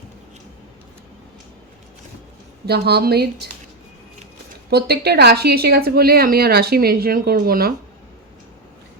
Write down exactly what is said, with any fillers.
The hermit. প্রত্যেকটা রাশি এসে গেছে বলে আমি আর রাশি মেনশন করব না।